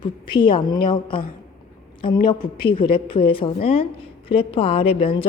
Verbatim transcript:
부피 압력, 아, 압력 부피 그래프에서는 그래프 R의 면적